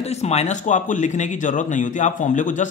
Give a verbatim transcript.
तो इस माइनस को आपको लिखने की जरूरत नहीं होती, आप फॉर्मूले को जस्ट